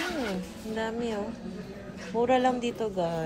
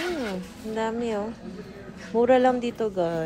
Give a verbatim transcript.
Hmm, ang dami oh. Mura lang dito guys.